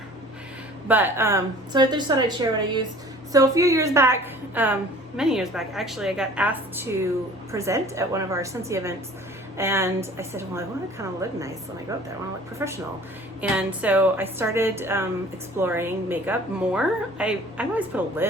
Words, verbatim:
But um, so I just thought I'd share what I use. So a few years back, um, many years back actually, I got asked to present at one of our Scentsy events. And I said, well, I want to kind of look nice when I go up there. I want to look professional. And so I started um, exploring makeup more. I, I've always put a little